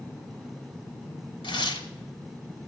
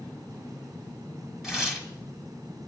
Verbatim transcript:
(no speech)